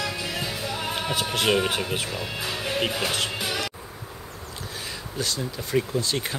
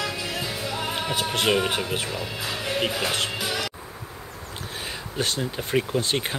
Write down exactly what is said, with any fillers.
That's a preservative as well, B plus. Listening to frequency